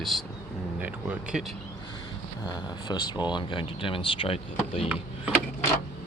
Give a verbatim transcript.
This network kit. Uh, first of all, I'm going to demonstrate that the